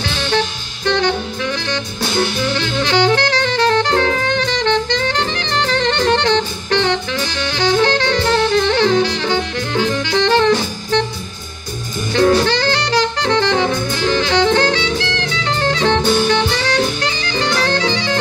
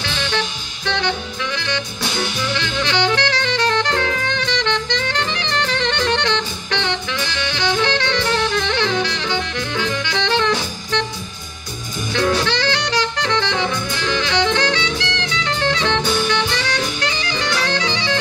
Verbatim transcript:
(no speech)